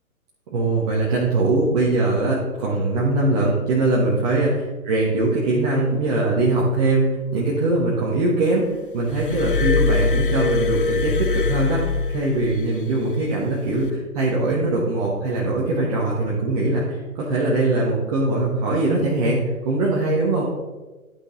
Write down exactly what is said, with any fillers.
Ồ, vậy là tranh thủ bây giờ á còn năm năm lận, cho nên là mình phải rèn giũa cái kỹ năng cũng như là đi học thêm những cái thứ mà mình còn yếu kém. Mình thấy cái lời khuyên của bạn cũng cho mình được cảm giác tích cực hơn đó, thay vì nhìn vô một khía cạnh nó, kiểu, thay đổi nó đột ngột hay là đổi cái vai trò thì mình cũng nghĩ là có thể là đây là một cơ hội học hỏi gì đó chẳng hạn, cũng rất là hay, đúng hông?